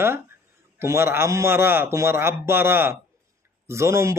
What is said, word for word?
তোমার আম্মারা তোমার আব্বারা জনম